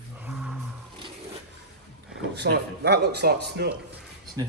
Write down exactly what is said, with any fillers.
Looks like, that looks like snuff.